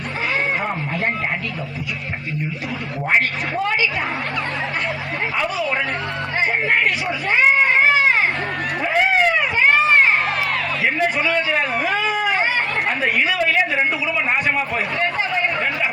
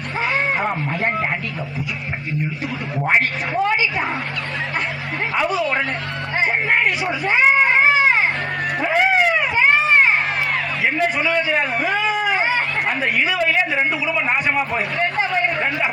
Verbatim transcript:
அவன் மகன் தாண்டி இங்க புதுப்பட்டி நிறுத்துக்கிட்டு ஓடி ஓடிட்டான். அவ உடனே என்னடி சொல்ற? என்ன சொல்லுவது? அந்த இழுவையில அந்த ரெண்டு குடும்பம் நாசமா போயிருக்கு.